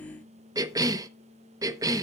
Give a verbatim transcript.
(no speech)